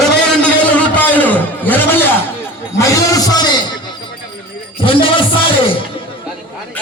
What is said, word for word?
ఇరవై రెండు వేల రూపాయలు ఇరవై మహిళల స్వామి రెండవసారి